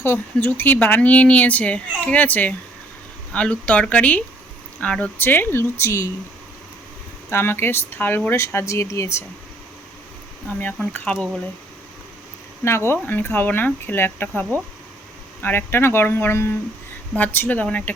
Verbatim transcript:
ও জুথি বানিয়ে নিয়েছে, ঠিক আছে, আলুর তরকারি আর হচ্ছে লুচি। তা আমাকে থাল ভরে সাজিয়ে দিয়েছে, আমি এখন খাবো বলে। না গো, আমি খাবো না, খেলে একটা খাবো, আর একটা না গরম গরম ভাত ছিল তখন একটা